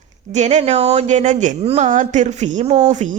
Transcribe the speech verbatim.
ജനനോ ജനജന്മാതിർഫീമോ ഫീ